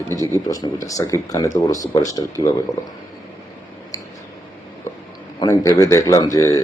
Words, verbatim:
নিজেকেই প্রশ্ন করতে, সাকিব খান এত বড় সুপারস্টার কিভাবে হলো। অনেক ভেবে দেখলাম যে